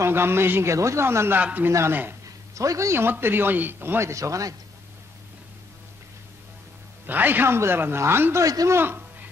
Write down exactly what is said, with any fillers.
顔面神経どうしてなんだってみんながね、そういうふうに思ってるように思えてしょうがない。外幹部だから何としても